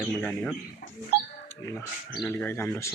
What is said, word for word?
मजा नहीं हो। फाइनली गाइस हाम्रो